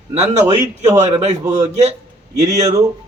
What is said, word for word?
ನನ್ನ ವೈಯಕ್ತಿಕವಾಗಿ ರಮೇಶ್ ಬಗ್ಗೆ ಹಿರಿಯರು